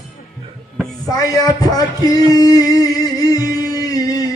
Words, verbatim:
ছায়া থাকি